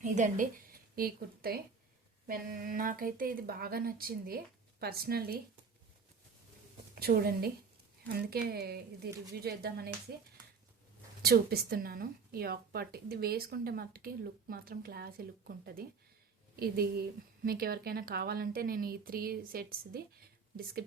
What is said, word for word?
ఇదండి ఈ కుర్తే. నాకైతే ఇది బాగా నచ్చింది పర్సనలీ, చూడండి. అందుకే ఇది రివ్యూ చేద్దామనేసి చూపిస్తున్నాను. ఈ ఆక్ పార్ట్ ఇది వేసుకుంటే మట్టుకి లుక్ మాత్రం క్లాసీ లుక్ ఉంటుంది. ఇది మీకు ఎవరికైనా కావాలంటే నేను ఈ త్రీ సెట్స్ది డిస్క్రిప్